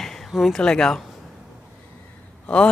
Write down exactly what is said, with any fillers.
Muito legal. Ó.